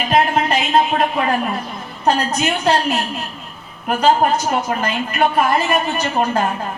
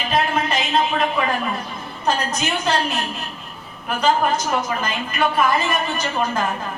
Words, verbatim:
retirement అయినప్పుడు కూడాను తన జీవితాన్ని వృధాపరచుకోకుండా, ఇంట్లో ఖాళీగా కూర్చోకుండా